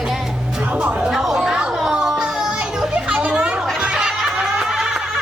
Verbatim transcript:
ได้เอาหมดเอาหมดเลยดูที่ใครจะได้